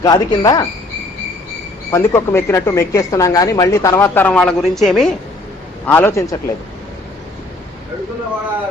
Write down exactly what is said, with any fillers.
గాది కింద పందికొక్క మెక్కినట్టు మెక్కేస్తున్నాం కానీ మళ్ళీ తర్వాత తరం వాళ్ళ గురించి ఏమీ ఆలోచించట్లేదు.